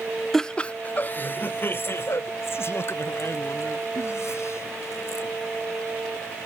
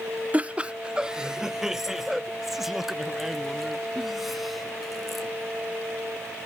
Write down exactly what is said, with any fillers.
This is looking around.